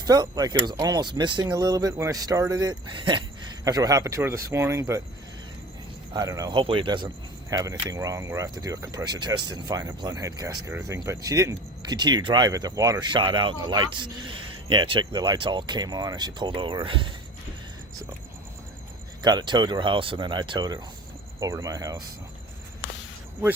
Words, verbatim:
Felt like it was almost missing a little bit when I started it after what happened to her this morning, but I don't know. Hopefully it doesn't have anything wrong where I have to do a compression test and find a blunt head gasket or anything. But she didn't continue to drive it. The water shot out and the lights, yeah, check the lights all came on and she pulled over. So got it towed to her house and then I towed it over to my house.